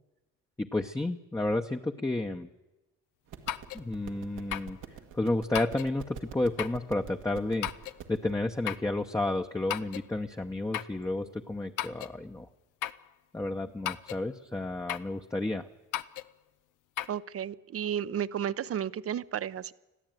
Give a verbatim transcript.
Y pues sí, la verdad siento que mm, pues me gustaría también otro tipo de formas para tratar de, de tener esa energía los sábados, que luego me invitan mis amigos y luego estoy como de que, ay no, la verdad no, ¿sabes? O sea, me gustaría. Ok, y me comentas también que tienes parejas.